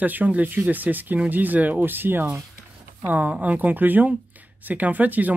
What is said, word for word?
de l'étude, et c'est ce qu'ils nous disent aussi en, en, en conclusion, c'est qu'en fait, ils ont